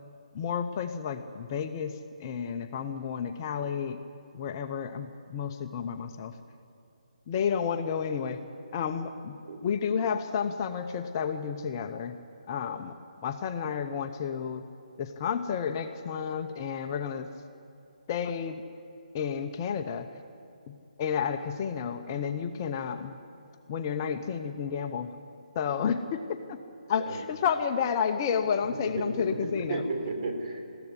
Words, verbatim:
more places like Vegas, and if I'm going to Cali, wherever, I'm mostly going by myself. They don't want to go anyway. Um, we do have some summer trips that we do together. Um, my son and I are going to this concert next month, and we're going to stay in Canada and at a casino. And then you can, um, when you're nineteen, you can gamble. So it's probably a bad idea, but I'm taking them to the casino.